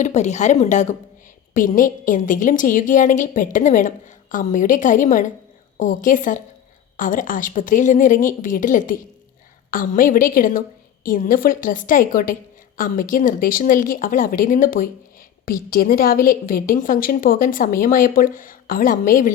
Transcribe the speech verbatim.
ഒരു പരിഹാരമുണ്ടാകും. പിന്നെ എന്തെങ്കിലും ചെയ്യുകയാണെങ്കിൽ പെട്ടെന്ന് വേണം. അമ്മയുടെ കാര്യമാണ്. Okay sir. അവർ ആശുപത്രിയിൽ നിന്നിറങ്ങി വീട്ടിലെത്തി. അമ്മ ഇവിടെ കിടന്നു. ഇന്ന് ഫുൾ റെസ്റ്റ് ആയിക്കോട്ടെ. അമ്മയ്ക്ക് നിർദ്ദേശം നൽകി അവൾ അവിടെ നിന്ന് പോയി. പിറ്റേന്ന് രാവിലെ വെഡ്ഡിംഗ് ഫംഗ്ഷൻ പോകാൻ സമയമായപ്പോൾ അവൾ അമ്മയെ വിളി